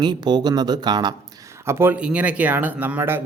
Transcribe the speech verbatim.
പോകുന്നത് കാണാം. അപ്പോൾ ഇങ്ങനെയൊക്കെയാണ് നമ്മുടെ